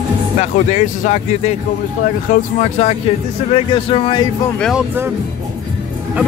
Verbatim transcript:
Nou goed, de eerste zaak die je tegenkomt is gelijk een grootvermaakzaakje. Het is een week dus er maar even van Welten.